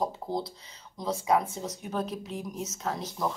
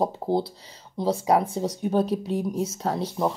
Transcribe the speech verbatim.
Topcoat und das Ganze, was übergeblieben ist, kann ich noch